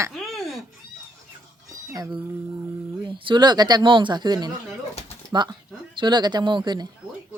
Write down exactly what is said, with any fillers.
อ่ะบุ้ยสู้เลิกกันจักโมงซะคืนนี่บ่สู้เลิกกันจักโมงคืนนี่